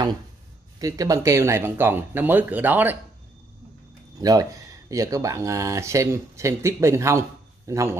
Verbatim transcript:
cái cái băng keo này vẫn còn, nó mới cỡ đó đấy. Rồi bây giờ các bạn xem xem tiếp bên hông, bên hông